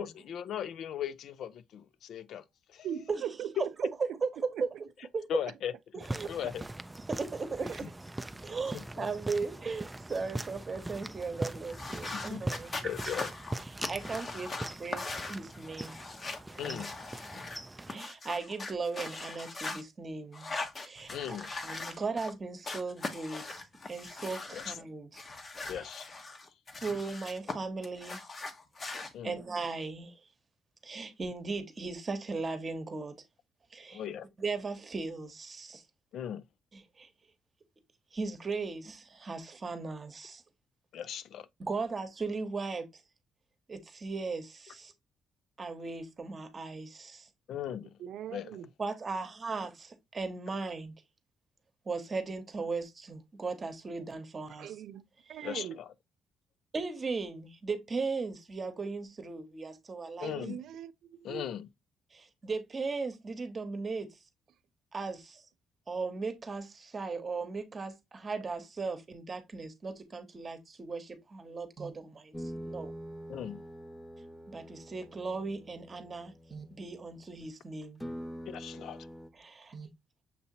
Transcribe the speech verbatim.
You're not even waiting for me to say come. Go ahead. Go ahead. Happy. Sorry, Prophet. Thank you. God bless you. I can't wait to praise His name. Mm. I give glory and honor to His name. Mm. God has been so good and so kind. Yes. To my family mm. and I. Indeed, He's such a loving God. Oh yeah. Never fails. Mm. His grace has found us. Yes, Lord. God has really wiped the tears away from our eyes. Mm. What our hearts and mind was heading towards to, God has really done for us. Yes, Lord. Even the pains we are going through, we are still alive. Mm. Mm. The pains didn't dominate us or make us shy or make us hide ourselves in darkness, not to come to light to worship our Lord God Almighty. No. Mm. But we say glory and honor be unto His name. Yes, Lord.